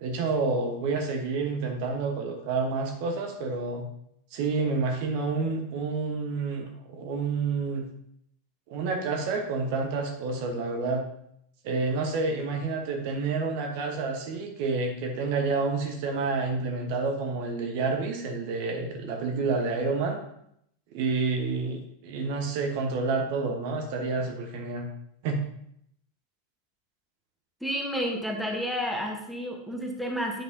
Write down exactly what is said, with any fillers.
De hecho, voy a seguir intentando colocar más cosas, pero sí, me imagino un, un, un, una casa con tantas cosas, la verdad. Eh, no sé, imagínate tener una casa así que, que tenga ya un sistema implementado como el de Jarvis, el de la película de Iron Man, y, y no sé, controlar todo, ¿no? Estaría súper genial. Sí, me encantaría así, un sistema así